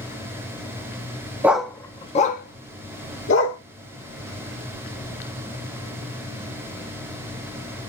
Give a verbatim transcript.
(no speech)